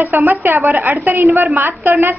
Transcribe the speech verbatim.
समस्यावर अडचणींवर मात करण्यास